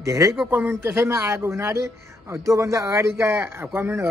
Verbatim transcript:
धेरैको कमेन्ट त्यसैमा आएको हुनाले त्योभन्दा अगाडिका कमेन्ट